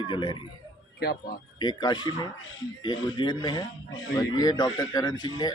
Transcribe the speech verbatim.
जलेरी। क्या बात। एक काशी में, एक उज्जैन में है, और ये डॉक्टर करण सिंह ने